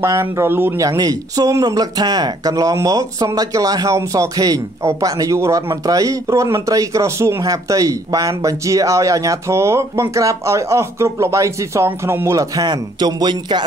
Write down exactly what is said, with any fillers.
ban rồi luônอย่างนี้សូមរំលឹកថាកន្លងមកសម្ដេចកលាហោមសខេងអបនាយករដ្ឋមន្ត្រីរដ្ឋមន្ត្រីក្រសួងមហាផ្ទៃបានបញ្ជាឲ្យអាជ្ញាធរបង្ក្រាបឲ្យអស់គ្រប់លបែងស៊ីសងក្នុងមូលដ្ឋានជុំវិញ